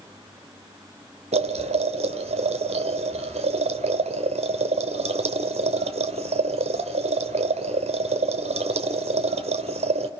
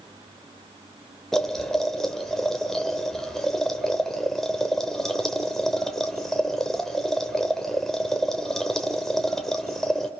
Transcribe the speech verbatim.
(no speech)